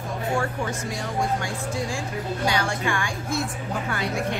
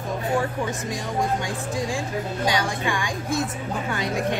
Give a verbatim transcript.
four-course meal with my student, Malachi. He's behind the camera.